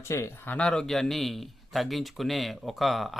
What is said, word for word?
వచ్చే అనారోగ్యాన్ని తగ్గించుకునే ఒక